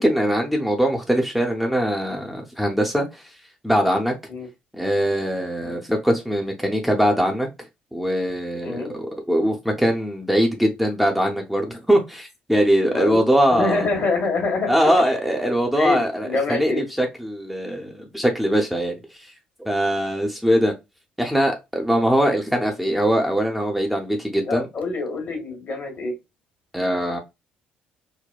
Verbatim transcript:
يمكن أنا عندي الموضوع مختلف شوية لأن أنا في هندسة بعد عنك، إمم. آه، في قسم ميكانيكا بعد عنك و... إمم. و- وفي مكان بعيد جدا بعد عنك برضو. يعني الموضوع اه اه الموضوع فين؟ جامعة خانقني ايه؟ بشكل بشكل بشع يعني. ف اسمه ايه ده؟ احنا ما ما هو الخنقه في ايه؟ هو اولا هو بعيد عن بيتي لا جدا. قول لي قول لي جامعة ايه؟ آه